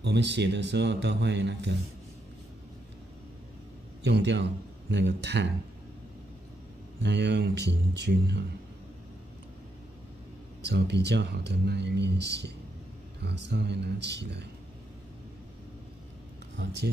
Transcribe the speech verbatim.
我们写的时候都会那个用掉那个碳，那要用平均哈，找比较好的那一面写。好，稍微拿起来。好，接。